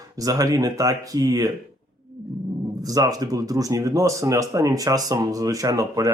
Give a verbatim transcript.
взагалі не такі завжди були дружні відносини. Останнім часом, звичайно, поля